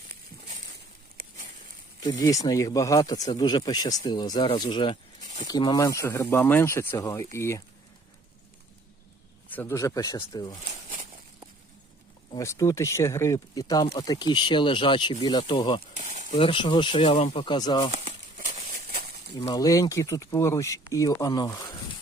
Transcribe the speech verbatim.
Тут дійсно їх багато, це дуже пощастило. Зараз уже такий момент, що гриба менше цього, і це дуже пощастило. Ось тут іще гриб, і там отакі ще лежачі біля того першого, що я вам показав. І маленький тут поруч, і оно,